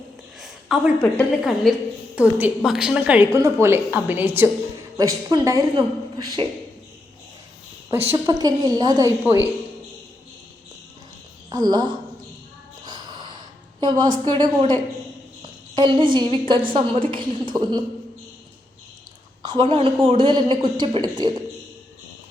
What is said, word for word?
അവൾ പെട്ടെന്ന് കണ്ണിൽ തോത്തി ഭക്ഷണം കഴിക്കുന്ന പോലെ അഭിനയിച്ചു. വിശപ്പുണ്ടായിരുന്നു, പക്ഷേ വിശപ്പൊക്കെ ഇല്ലാതായിപ്പോയി. അല്ല, ഞാൻ ഭാസ്കയുടെ കൂടെ എന്നെ ജീവിക്കാൻ സമ്മതിക്കില്ലെന്ന് തോന്നുന്നു. അവളാണ് കൂടുതൽ എന്നെ കുറ്റപ്പെടുത്തിയത്.